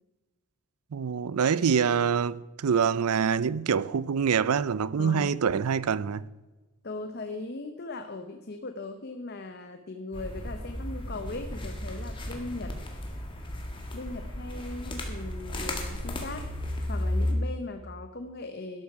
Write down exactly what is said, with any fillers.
Ồ, đấy thì ờ, thường là những kiểu khu công nghiệp á là nó cũng Ờ, hay tuyển hay cần mà. tớ thấy tức là ở vị trí của tớ khi mà tìm người với cả xem các nhu cầu ấy thì tớ thấy là bên Nhật bên Nhật hay hay tìm người làm C-Sharp hoặc là những bên mà có công nghệ